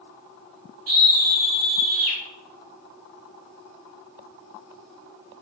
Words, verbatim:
(no speech)